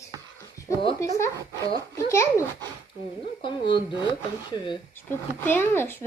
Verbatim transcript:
Je peux oh, couper ça oh. Piquant? Non, comme un, deux, comme tu veux. Je peux couper un, je peux